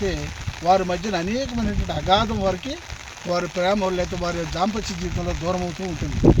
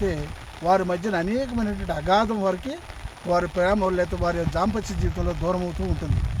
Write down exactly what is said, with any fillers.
వారి మధ్యన అనేకమైనటువంటి అగాధం వారికి వారి ప్రేమ లేకపోతే వారి దాంపత్య జీవితంలో దూరం అవుతూ ఉంటుంది.